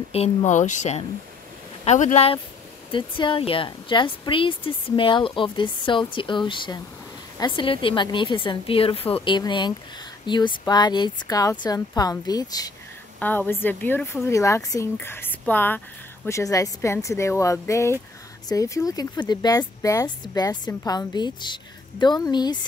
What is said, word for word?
in motion. I would like to tell you, just breathe the smell of this salty ocean. Absolutely magnificent, beautiful evening. You spotted Carlton Palm Beach uh, with a beautiful, relaxing spa, which is I spent today all day. So if you're looking for the best, best, best in Palm Beach, don't miss